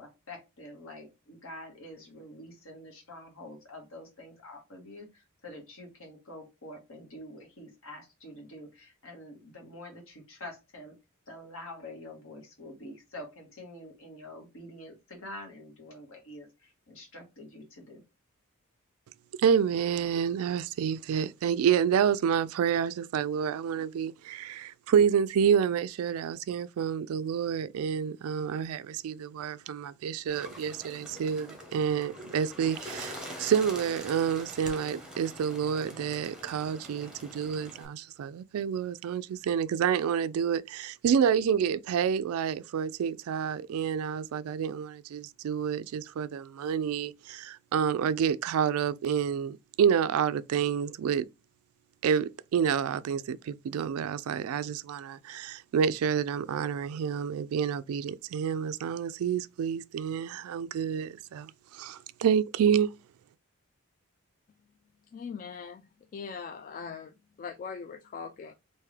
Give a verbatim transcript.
effective. Like God is releasing the strongholds of those things off of you so that you can go forth and do what he's asked you to do. And the more that you trust him, the louder your voice will be. So continue in your obedience to God and doing what he has instructed you to do. Amen. I received it. Thank you. Yeah, and that was my prayer. I was just like, Lord, I want to be pleasing to you and make sure that I was hearing from the Lord. And um, I had received a word from my bishop yesterday too, and basically similar, um, saying like it's the Lord that called you to do it. So I was just like, okay, Lord, as long as you saying it, because I didn't want to do it, because you know you can get paid like for a TikTok, and I was like, I didn't want to just do it just for the money, um, or get caught up in you know all the things with. Every, you know, all things that people be doing, but I was like, I just want to make sure that I'm honoring him and being obedient to him. As long as he's pleased, then I'm good. So, thank you. Amen. Yeah, uh, like while you were talking,